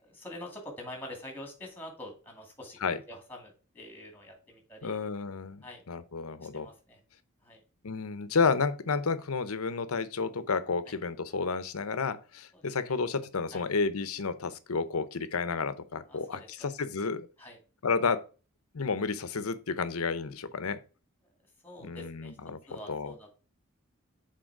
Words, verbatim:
それのちょっと手前まで作業して、その後、あの、少しはい。休憩を挟むっていうのをやってみたうーり、ん、はい、なるほどなるしてまほど。すね。はい。うーん、じゃあ、なんなんとなくこの自分の体調とか、こう気はい。分と相談しながら、で、そうですね。先ほどおっしゃってたのは、そのはい。ABC のタスクをこう切り替えながらとか、あ、こうそう飽きさですそうです。せず、はい。体にも無理させずっていう感じがいいんでしょうかね。そううーん、ですね、なるほ一つはそうど。だ